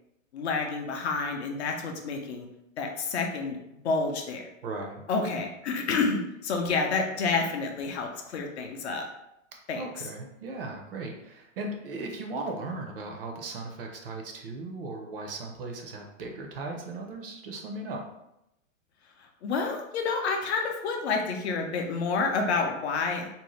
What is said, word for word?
lagging behind, and that's what's making that second bulge there. Okay. So yeah, that definitely helps clear things up. Thanks. Okay, yeah, great. And if you want to learn about how the sun affects tides too, or why some places have bigger tides than others, just let me know. Well, you know, I kind of would like to hear a bit more about why